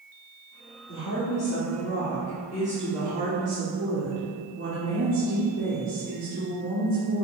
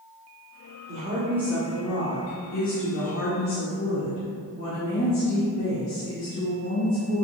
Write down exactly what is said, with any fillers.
The hardness of the rock is to the hardness of wood what a man's deep bass is to a woman's voice.